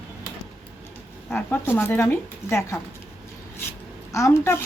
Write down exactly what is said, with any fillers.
তারপর তোমাদের আমি দেখাবো। আমটা